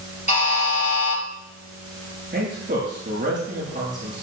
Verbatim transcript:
Thanks, folks, for resting upon some